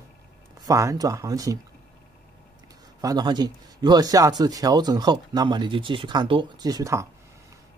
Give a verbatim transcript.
反转行情，反转行情如果下次调整后，那么你就继续看多，继续躺。